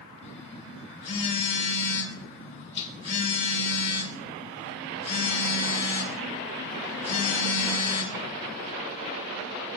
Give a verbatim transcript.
(no speech)